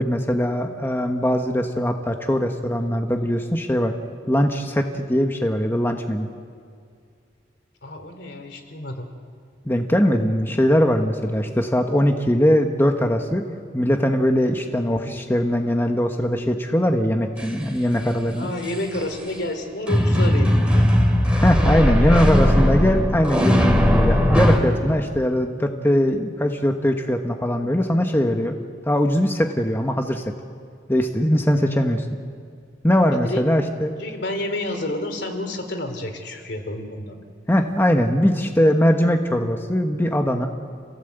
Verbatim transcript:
Mesela, eee, bazı restoran hatta çoğu restoranlarda biliyorsun şey var, lunch set diye bir şey var ya da lunch menü. Aa, o ne ya, hiç duymadım. Denk gelmedin mi? Şeyler var mesela işte saat on iki ile dört arası millet hani böyle işten, ofis işlerinden genelde o sırada şey çıkıyorlar ya yemekten, yani yemek aralarında. Ha, yemek arasında gelsinler ucuza arayayım. Heh, aynen yemek arasında gel aynen ya, yarı fiyatına işte ya da dörtte kaç dörtte üç fiyatına falan böyle sana şey veriyor. Daha ucuz bir set veriyor ama hazır set. Ve istediğini sen seçemiyorsun. Ne var Ha, mesela direkt işte diyor ki ben yemeği hazırladım, sen bunu satın alacaksın şu fiyata uygundan. heh, aynen bir işte mercimek çorbası, bir Adana.